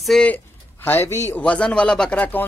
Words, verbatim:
से हैवी वजन वाला बकरा कौन